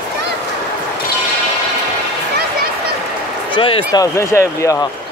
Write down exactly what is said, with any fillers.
شوية استاذ، فين شايف لي اياها؟